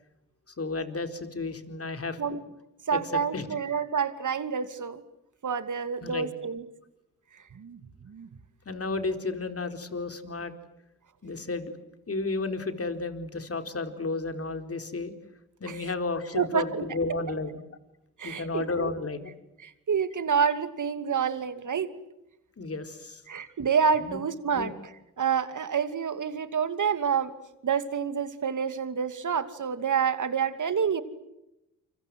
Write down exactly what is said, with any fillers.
So at that situation, I have to Some, accept sometimes it. parents are crying also for their, those Right. things. And nowadays, children are so smart. They said, e- even if you tell them the shops are closed and all, they say, then we have option for to go online. You can order online. You can order things online, right? Yes. They are too smart. Uh, if you if you told them um, those things is finished in this shop, so they are they are telling you